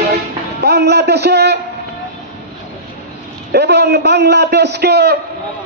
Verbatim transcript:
বাংলাদেশে এবং বাংলাদেশকে